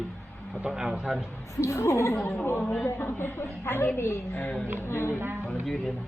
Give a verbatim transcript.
เขาต้องเอาท่านท่านนี้ดีเออยืดพอเรายืดเลยนะ